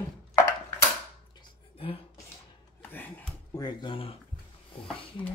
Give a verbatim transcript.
Then we're gonna go here.